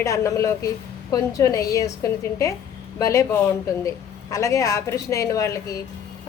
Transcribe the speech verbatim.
అన్నంలోకి కొంచెం నెయ్యి వేసుకుని తింటే భలే బాగుంటుంది. అలాగే ఆపరేషన్ అయిన వాళ్ళకి